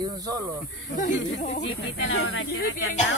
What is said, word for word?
Y un solo.